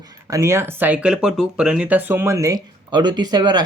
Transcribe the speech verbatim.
आणि या सायकलपटू प्रणिता सोमनने अडोतीसाव्या